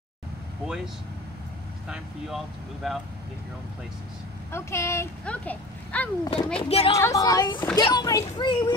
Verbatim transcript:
Boys, it's time for you all to move out and get your own places. Okay. Okay. I'm gonna make Get on my, get on my free wheel.